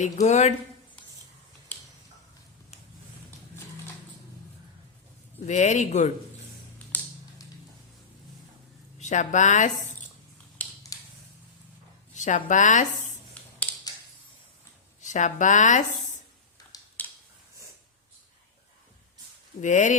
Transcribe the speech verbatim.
Very good. Very good. Shabash. Shabash. Shabash. Very